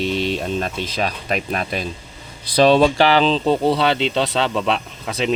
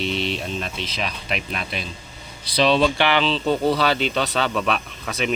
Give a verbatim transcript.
I-ano natin siya, type natin. So wag kang kukuha dito sa baba kasi